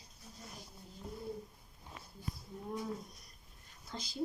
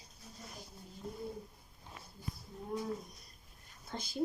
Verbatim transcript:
Taşıyayım.